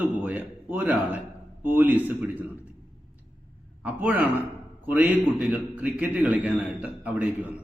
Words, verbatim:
പോയ ഒരാളെ പോലീസ് പിടിച്ചു നിർത്തി. അപ്പോഴാണ് കുറേ കുട്ടികൾ ക്രിക്കറ്റ് കളിക്കാനായിട്ട് അവിടേക്ക് വന്നത്.